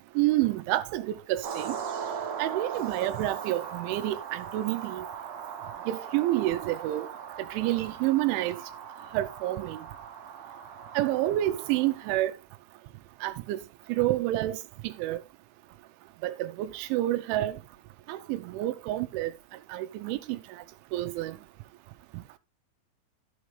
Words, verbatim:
Hmm, that's a good question. I read a biography of Mary Antoinette a few years ago that really humanized her for me. I've always seen her as this frivolous figure, but the book showed her as a more complex and ultimately tragic person.